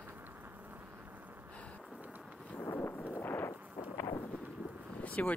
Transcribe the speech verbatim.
Сегодня